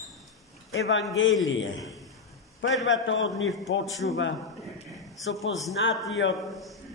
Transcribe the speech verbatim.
Ewangelie. Prva to od nich počúva, sú poznatí od